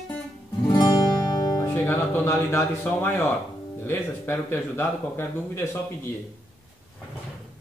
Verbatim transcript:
Vai chegar na tonalidade de Sol maior. Beleza? Espero ter ajudado. Qualquer dúvida é só pedir.